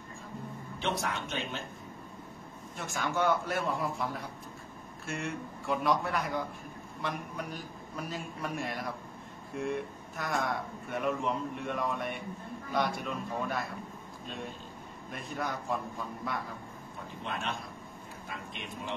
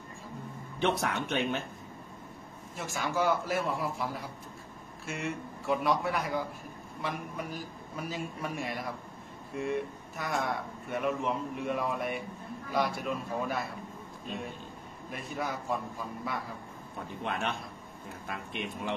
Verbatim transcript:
ยกสามเกรงไหมยกสามก็เริ่มออกมาผ่อนแล้วครับคือกดน็อกไม่ได้ก็มันมันมันยังมันเหนื่อยแล้วครับคือถ้าเผื่อเราหลวมเรือเราอะไรเราจะโดนเขาได้ครับเลยเลยคิดว่าผ่อนผ่อนบ้างครับผ่อนดีกว่าเนาะตามเกมของเรา